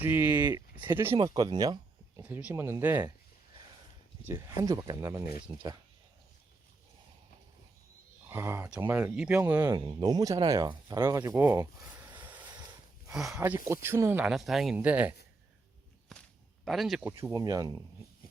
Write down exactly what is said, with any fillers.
세 주 심었거든요. 세 주 심었는데 이제 한 주밖에 안 남았네요, 진짜. 아, 정말 이 병은 너무 자라요. 자라가지고 아, 아직 고추는 안 와서 다행인데 다른 집 고추 보면